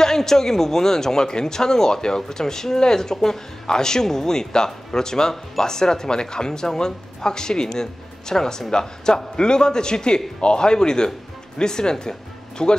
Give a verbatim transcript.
디자인적인 부분은 정말 괜찮은 것 같아요. 그렇지만 실내에서 조금 아쉬운 부분이 있다. 그렇지만 마세라티만의 감성은 확실히 있는 차량 같습니다. 자, 르반테 지티 어, 하이브리드, 리스렌트 두 가지